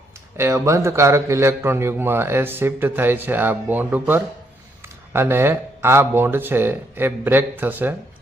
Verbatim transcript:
એ અબંધ કારક ઇલેક્ટ્રોન યુગમાં એ શિફ્ટ થાય છે આ બોન્ડ ઉપર અને આ બોન્ડ છે એ બ્રેક થશે